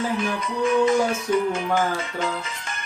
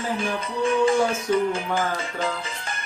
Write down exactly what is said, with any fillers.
na Pulau Sumatera.